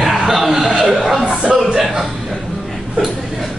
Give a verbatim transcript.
I'm so down.